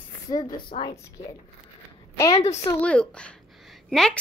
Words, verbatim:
Sid the Science Kid. End of salute. Next.